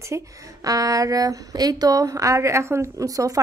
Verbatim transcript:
আর এই তো আর এখন সোফা